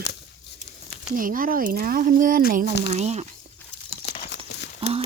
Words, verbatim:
แหนงอร่อยนะเพื่อนๆแหนงหน่อไม้อ่ะ